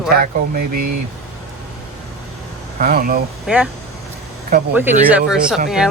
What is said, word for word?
Tackle maybe, I don't know. Yeah. Couple we can use that for something. something. Yeah.